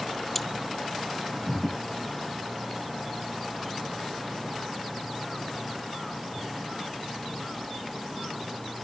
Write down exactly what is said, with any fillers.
(no speech)